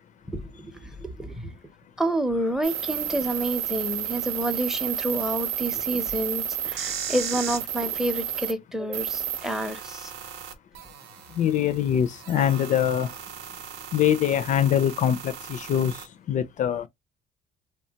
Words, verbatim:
Oh, Roy Kent is amazing. His evolution throughout the seasons is one of my favorite characters arcs. He really is, and the way they handle complex issues with uh,